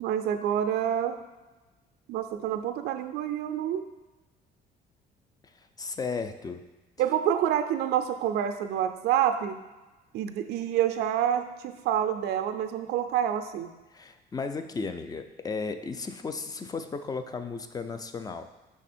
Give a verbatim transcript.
Mas agora, nossa, tá na ponta da língua e eu não. Certo. Eu vou procurar aqui na nossa conversa do WhatsApp e, e eu já te falo dela, mas vamos colocar ela assim. Mas aqui, amiga, é, e se fosse, se fosse para colocar música nacional?